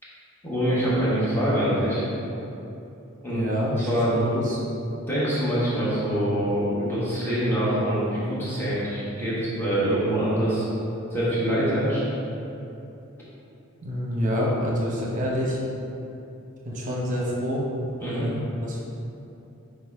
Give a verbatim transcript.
Oh, ich habe eine Frage an dich. Und Ja, zwar, schieß los. denkst du manchmal so über das Leben nach und wie gut es dir eigentlich geht, weil irgendwo anders sehr viel Leid herrscht? Mm, Ja, also ich sag ehrlich, ich bin schon sehr froh, Mhm. ähm, was